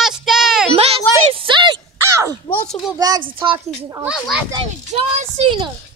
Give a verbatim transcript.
Monster! Monster! Oh. Multiple bags of Takis and Monster. My last name is John Cena.